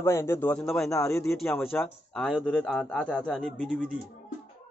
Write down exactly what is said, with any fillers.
Bayanda, Dwathan the Bayna, the Tiamasha, I ordered at Ata and B D B D.